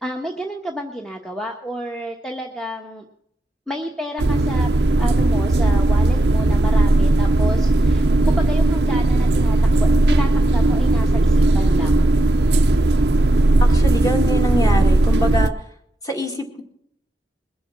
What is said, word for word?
Ah, may gano'n ka bang ginagawa or talagang may pera ka sa ano mo, sa wallet mo na marami tapos kumbaga yung hangganan na tinatakbo tinatakda mo ay nasa isipan lang? Actually, gano'n nga yung nangyari kumbaga sa isip